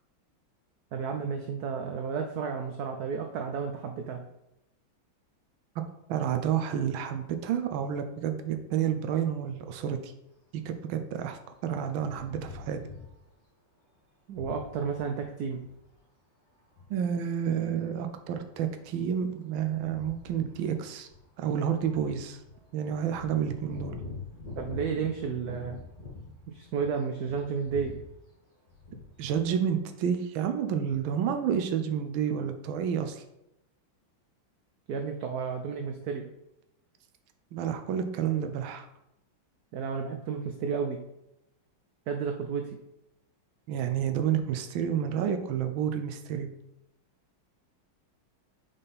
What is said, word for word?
طب يا عم ماشي، انت لما بدات تتفرج على المصارعه، طب ايه اكتر عداوه انت حبيتها؟ أكتر عداوة اللي حبيتها أقول لك بجد جدا دانيال براين والأثوريتي. دي كانت بجد أكتر عداوة أنا حبيتها في حياتي. واكتر مثلا تاك تيم؟ آه، أكتر تاج تيم آه، ممكن الدي إكس أو الهاردي بويز، يعني واحد حاجة من الاتنين دول. طب ليه ليه مش ال مش اسمه ايه ده، مش الجادجمنت داي؟ جادجمنت دي يا عم، دول دول هم عملوا إيه جادجمنت دي ولا بتوع إيه أصلا؟ يا ابني بتوع دومينيك ميستيريو. بلح كل الكلام ده بلح. يعني انا بحب دومينيك ميستيريو قوي، بجد ده قدوتي. يعني دومينيك ميستيريو من رأيك ولا بوري ميستيريو؟